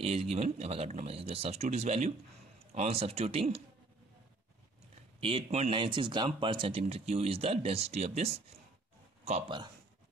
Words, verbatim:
A is given Avogadro number. The substitute is value. On substituting, eight point nine six gram per centimeter cube is the density of this copper.